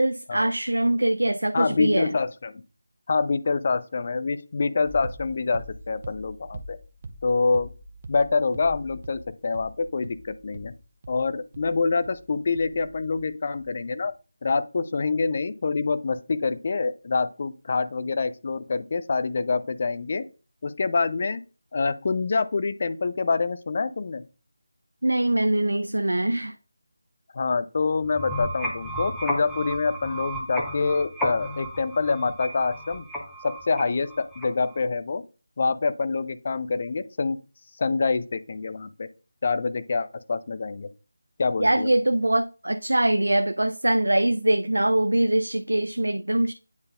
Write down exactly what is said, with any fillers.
हाँ आश्रम करके ऐसा हाँ कुछ भी है। बीटल्स आश्रम। हाँ बीटल्स आश्रम है, विश बीटल्स आश्रम भी जा सकते हैं अपन लोग वहाँ पे। तो बेटर होगा, हम लोग चल सकते हैं वहाँ पे, कोई दिक्कत नहीं है। और मैं बोल रहा था स्कूटी लेके अपन लोग एक काम करेंगे ना, रात को सोएंगे नहीं, थोड़ी बहुत मस्ती करके रात को घाट वगैरह एक्सप्लोर करके सारी जगह पे जाएंगे। उसके बाद में अ, कुंजापुरी टेम्पल के बारे में सुना है तुमने? नहीं, मैंने नहीं सुना है। हाँ तो मैं बताता हूँ तुमको, कुंजापुरी में अपन लोग जाके अ, एक टेम्पल है माता का आश्रम, सबसे हाईएस्ट जगह पे है वो। वहाँ पे अपन लोग एक काम करेंगे, सन सनराइज देखेंगे वहाँ पे, चार बजे के आसपास में जाएंगे। क्या यार बोलती हो? ये तो बहुत अच्छा आइडिया है, बिकॉज सनराइज देखना वो भी ऋषिकेश में एकदम